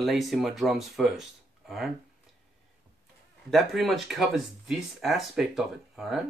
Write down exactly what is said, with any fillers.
lacing my drums first. Alright, that pretty much covers this aspect of it. Alright,